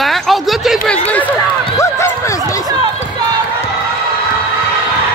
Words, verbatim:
Oh, good defense, Lisa. Good defense, Lisa.